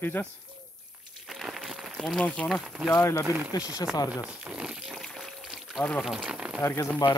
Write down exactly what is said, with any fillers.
yiyeceğiz. Ondan sonra yağ ile birlikte şişe saracağız. Hadi bakalım. Herkesin bayramı.